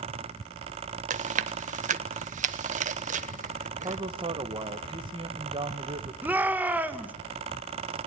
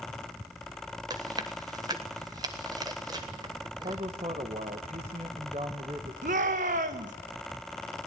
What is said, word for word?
Tigers caught a wild goose hunting down the river.